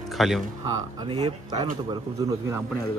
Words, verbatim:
खाली. हा आणि हे काय नव्हतं बरं, खूप जुनं होतं, मी लहानपणी आलो